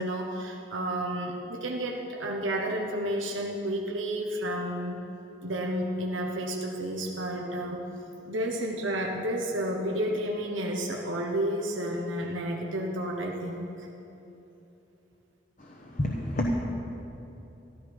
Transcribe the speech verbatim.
you know um, we can get uh, gather information quickly from them in a face to face, but uh, this intra- this uh, video gaming is always a ne- negative thought, I think.